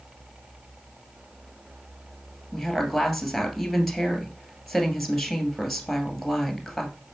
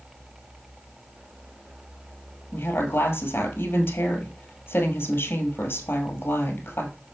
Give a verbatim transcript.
We had our glasses out, even Terry, setting his machine for a spiral glide, clap,